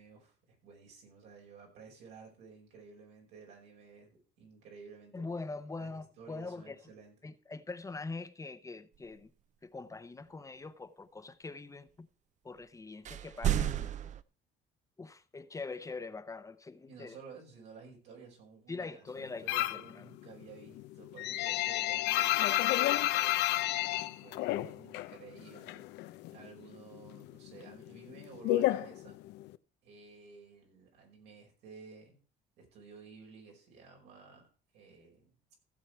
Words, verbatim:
Uf, es buenísimo, o sea, yo aprecio el arte increíblemente, el anime es increíblemente Bueno, bueno, las bueno, historias bueno, son porque excelentes. hay, hay personajes que, que, que, que compaginas con ellos por, por cosas que viven, por resiliencias que pasan. Uf, es chévere, chévere, bacano, Y no excelente. solo eso, sino las historias son Sí, la unas, son historia, la historias que historia, yo claro. nunca había visto, por ejemplo, ¿No te ese increíble, algunos, no sé, a mí, a mí me voló la Diga. cabeza el anime este de Estudio Ghibli que se llama, eh,